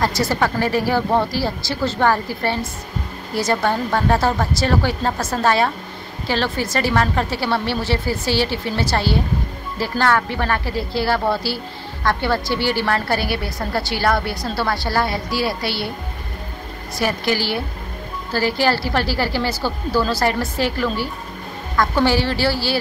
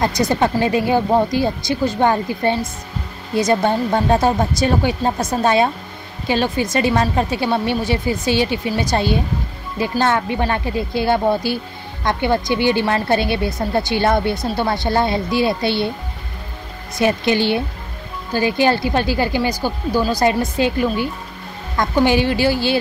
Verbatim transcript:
अच्छे से पकने देंगे और बहुत ही अच्छी खुशबू आ रही थी फ्रेंड्स। ये जब बन बन रहा था और बच्चे लोग को इतना पसंद आया कि लोग फिर से डिमांड करते कि मम्मी मुझे फिर से ये टिफ़िन में चाहिए। देखना आप भी बना के देखिएगा, बहुत ही आपके बच्चे भी ये डिमांड करेंगे बेसन का चीला। और बेसन तो माशाल्लाह हेल्दी रहता ही है सेहत के लिए। तो देखिए अल्टी पल्टी करके मैं इसको दोनों साइड में सेक लूँगी। आपको मेरी वीडियो ये